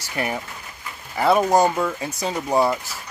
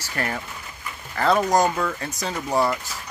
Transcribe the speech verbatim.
camp out of lumber and cinder blocks